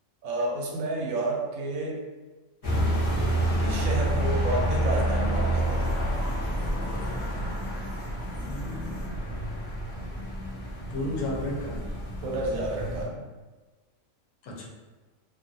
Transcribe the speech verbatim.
अ, उसमें यूरोप के इस शहर को बहुत ही राजधानी माना जाता है। पूर्व जागरण का। पूर्व जागरण का। अच्छा।